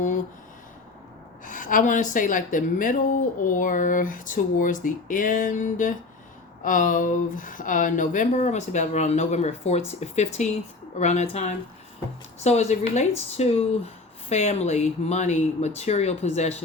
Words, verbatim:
I want to say like the middle or towards the end of uh, November. I must say about around November fourteenth, fifteenth, around that time. So as it relates to family, money, material possessions,